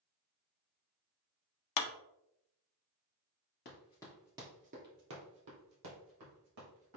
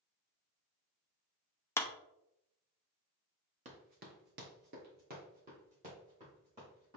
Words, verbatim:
(no speech)